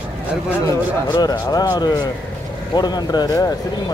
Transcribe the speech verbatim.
வருவார். அதான் அவர் போடுங்கன்றாரு. சிரிக்க